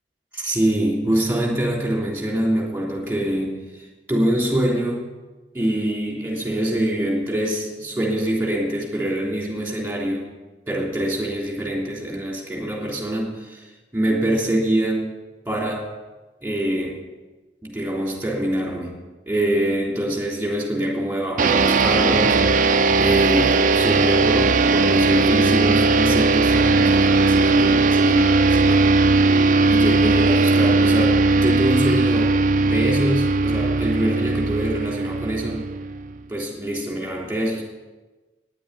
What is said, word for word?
Sí, justamente ahora que lo mencionas, me acuerdo que tuve un sueño y el sueño se dividió en tres sueños diferentes, pero era el mismo escenario, pero tres sueños diferentes en las que una persona me perseguía para, eh, digamos, terminarme. Eh, entonces yo me escondía como debajo de los carros, eh, subía por, por los edificios, así constantemente me perseguían, me perseguían, me perseguían. Y yo me llegué a asustar. O sea, yo tuve un sueño de esos, o sea, el primer sueño que tuve relacionado con eso, pues listo, me levanté,